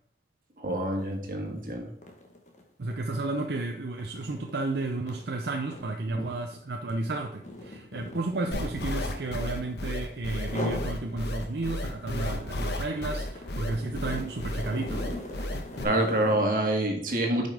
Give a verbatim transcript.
Oh, ya entiendo, entiendo. O sea que estás hablando que es, es un total de unos tres años para que ya puedas naturalizarte. Eh, por supuesto, pues, si tienes que obviamente eh, vivir todo el tiempo en Estados Unidos, acatar las reglas, porque así te traen súper checadito. Claro, claro, hay, sí, es mucho